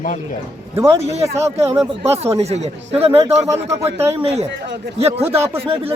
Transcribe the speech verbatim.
demand यही है साहब कि हमें बस होनी चाहिए, क्योंकि मेरे डोर वालों का कोई टाइम नहीं है, ये खुद आपस में भी